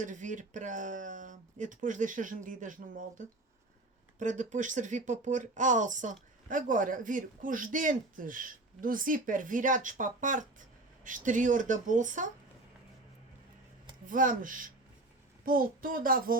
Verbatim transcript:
servir para... Eu depois deixo as medidas no molde. Para depois servir para pôr a alça. Agora, vir com os dentes do zíper virados para a parte exterior da bolsa. Vamos pô-lo toda à volta.